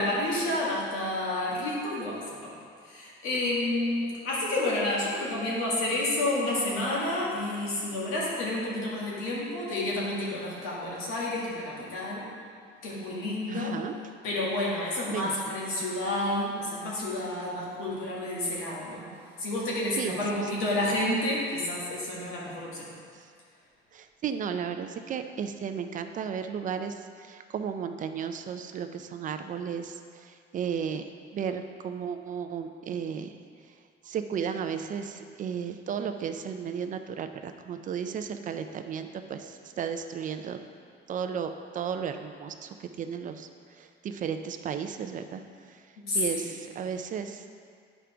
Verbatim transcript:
La parrilla va a estar rico y lo vamos a hacer. Eh, así que bueno, nada, yo te recomiendo hacer eso una semana y si logras tener un poquito más de tiempo, te diría también que conozcas Buenos Aires, que es la capital, que es muy lindo, Ajá. pero bueno, eso es más Sí. en ciudad, o sea, más ciudad, más cultural de ese lado. Si vos te querés Sí, escapar un sí, poquito de sí. la gente, quizás eso no es la mejor opción. Sí, no, la verdad es que este, me encanta ver lugares como montañosos, lo que son árboles, eh, ver cómo eh, se cuidan a veces eh, todo lo que es el medio natural, ¿verdad? Como tú dices, el calentamiento pues está destruyendo todo lo, todo lo hermoso que tienen los diferentes países, ¿verdad? Y es a Sí. veces